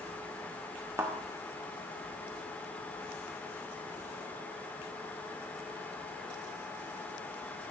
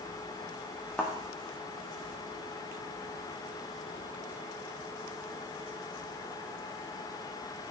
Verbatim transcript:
(no speech)